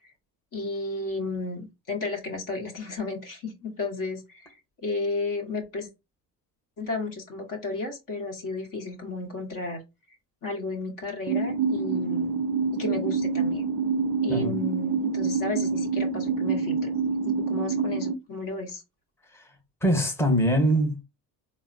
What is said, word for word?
y, mm, entre las que no estoy, lastimosamente. Entonces, eh, me he presentado a muchas convocatorias, pero ha sido difícil como encontrar algo de mi carrera y y que me guste también. Claro. Em, entonces, a veces ni siquiera paso el primer filtro. ¿Y tú cómo vas con eso? ¿Cómo lo ves? Pues también.